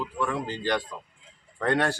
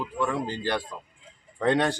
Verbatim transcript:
పూర్వకంగా మేము చేస్తాం. ఫైనాన్షియల్